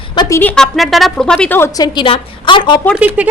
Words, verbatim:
বা তিনি আপনার দ্বারা প্রভাবিত হচ্ছেন কিনা। আর অপর দিক থেকে